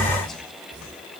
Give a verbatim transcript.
(no speech)